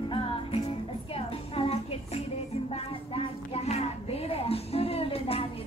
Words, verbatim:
Uh, let's go. 바라게 칠해진 바닷가 하늘에 푸르른 하늘